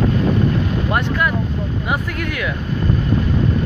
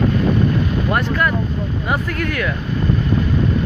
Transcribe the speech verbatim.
Başkan nasıl gidiyor?